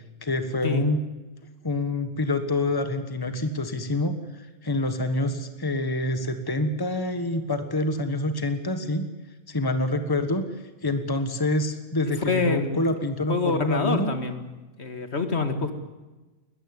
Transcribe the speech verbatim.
que fue Sí, un, un piloto argentino exitosísimo en los años eh, setenta y parte de los años ochenta, sí, si mal no recuerdo. Y entonces, y desde que llegó fue, Colapinto a la fue Fórmula gobernador Uno, también, eh, Reutemann después.